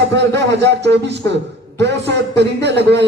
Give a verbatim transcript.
अप्रैल दो हजार चौबीस को दो सौ परिंदे लगवाए